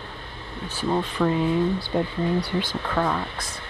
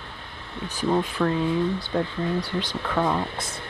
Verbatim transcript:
Some old frames, bed frames. Here's some Crocs.